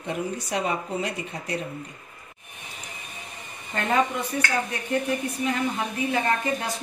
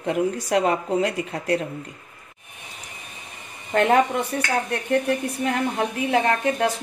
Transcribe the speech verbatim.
करूँगी, सब आपको मैं दिखाते रहूँगी। पहला प्रोसेस आप देखे थे कि इसमें हम हल्दी लगा के दस